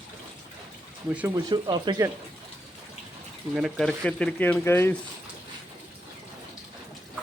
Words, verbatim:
മുഷു മുഷു African ഇങ്ങനെ കരക്കെത്തിരിക്കുകയാണ് guys.